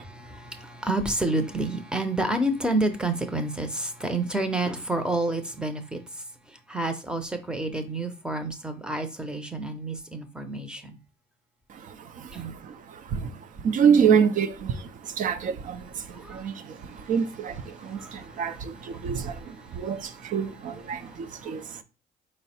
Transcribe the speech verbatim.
Absolutely. And the unintended consequences, the internet, for all its benefits, has also created new forms of isolation and misinformation. Don't even get me started on misinformation. It feels like a constant battle to decide what's true online these days.